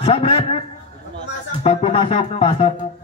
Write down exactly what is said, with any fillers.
Sabre. Pag pumasok, pasok.